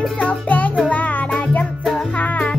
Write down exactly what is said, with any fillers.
so big, glad I jumped so high.